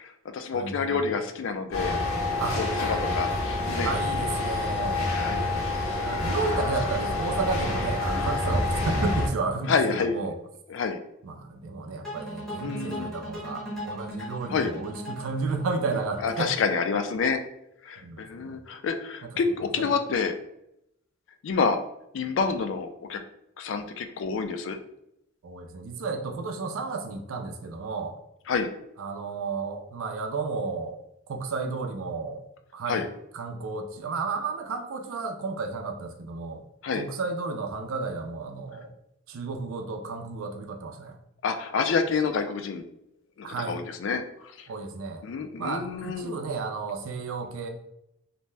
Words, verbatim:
私も沖縄料理が好きなので、そうですかとか、ね。あ、いいですね。料理だけだったら大阪人ね、たくさんお店あるんですよ。はいはいはい。まあでもね、やっぱりね、現地で食べた方が同じ料理を美味しく感じるなみたいな。あ、確かにありますね。え、結構沖縄って今インバウンドのお客さんって結構多いんです。多いですね。実は、えっと、今年のさんがつに行ったんですけども、はい。あのー、まあ、宿も国際通りも、はい、はい、観光地、まあまあまあ観光地は今回なかったですけども、はい、国際通りの繁華街はもうあの中国語と韓国語が飛び交ってましたね。あ、アジア系の外国人の方が多いですね。はい、多いですね。うん、まあ一部ね、あの西洋系